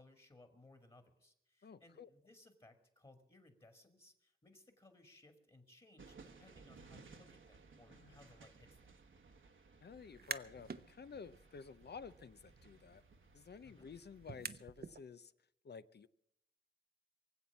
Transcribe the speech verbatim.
colors show up more than others. Oh, And cool. this effect, called iridescence, makes the colors shift and change depending on how you look at them or how the light hits them. Now that you brought it up, it kind of there's a lot of things that do that. Is there any Mhm. reason why surfaces like the